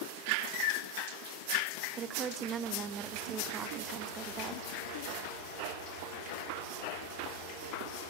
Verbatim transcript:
It occurred to none of them that it was three o'clock and time to go to bed.